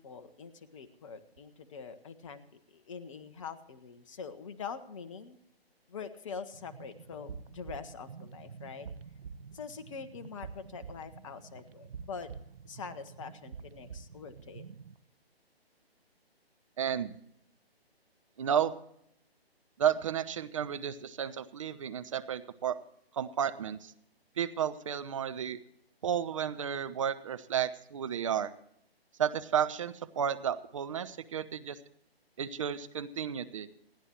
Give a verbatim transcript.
people integrate work into their identity in a healthy way. So without meaning, work feels separate from the rest of the life, right? So security might protect life outside work, but satisfaction connects work to it. And, you know, that connection can reduce the sense of living in separate compar- compartments. People feel more the whole when their work reflects who they are. Satisfaction supports that wholeness, security just ensures continuity.